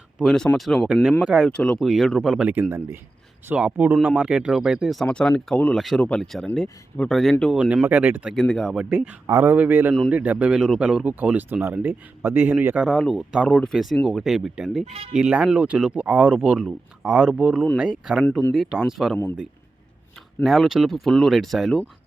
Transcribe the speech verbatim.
పోయిన సంవత్సరం ఒక నిమ్మకాయ వచ్చేలోపు ఏడు రూపాయలు పలికిందండి. సో అప్పుడున్న మార్కెట్ రేపు అయితే సంవత్సరానికి కౌలు లక్ష రూపాయలు ఇచ్చారండి. ఇప్పుడు ప్రజెంట్ నిమ్మకాయ రేటు తగ్గింది కాబట్టి అరవై వేల నుండి డెబ్బై వేల రూపాయల వరకు కౌలు ఇస్తున్నారండి. పదిహేను ఎకరాలు తార్ రోడ్ ఫేసింగ్ ఒకటే బిట్టండి. ఈ ల్యాండ్లో వచ్చేలోపు ఆరు బోర్లు ఆరు బోర్లు ఉన్నాయి, కరెంట్ ఉంది, ట్రాన్స్ఫార్మర్ ఉంది. నేల చెలుపు ఫుల్ రెడ్ సాయిలు,